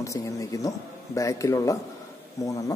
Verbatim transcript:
ഇങ്ങനെ നിൽക്കുന്നു. ബാക്കിലുള്ള മൂന്നെണ്ണം